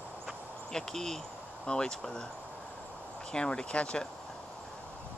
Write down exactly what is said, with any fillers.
yucky. I'll wait for the camera to catch it.